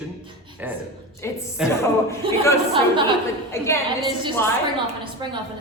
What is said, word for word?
And it's so, it goes so deep. But again, and this is why. And then it's just a spring off and a spring off and a